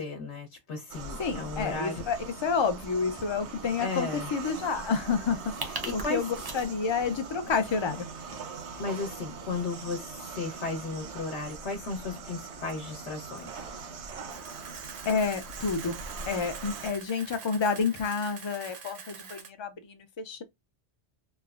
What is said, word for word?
né? Tipo assim, sim, é um é, horário... Isso, isso é óbvio, isso é o que tem é. acontecido já. E o que eu gostaria é de trocar esse horário. Mas assim, quando você faz em outro horário, quais são suas principais distrações? É tudo. É, é gente acordada em casa, é porta de banheiro abrindo e fechando.